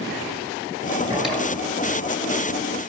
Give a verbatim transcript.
(no speech)